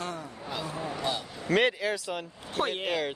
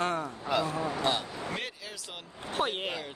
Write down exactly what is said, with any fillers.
Uh, uh, uh. Mid-air, son. Oh, yeah. Mid-air.